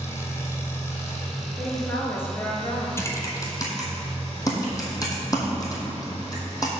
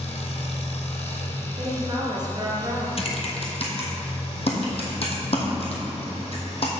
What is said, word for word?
Pink flowers for our bride.